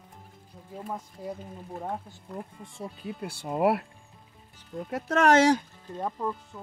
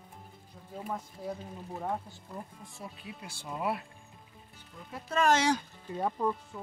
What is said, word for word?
Joguei umas pedras no buraco, os porcos fossou aqui, pessoal, ó. Os porcos é traia, hein? Criar porco solto.